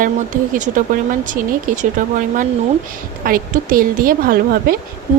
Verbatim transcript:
তার মধ্যে কিছুটা পরিমাণ চিনি, কিছুটা পরিমাণ নুন আর একটু তেল দিয়ে ভালোভাবে